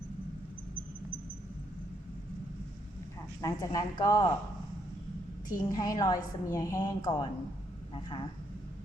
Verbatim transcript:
หลังจากนั้นก็ทิ้งให้รอยสเมียร์แห้งก่อนนะคะ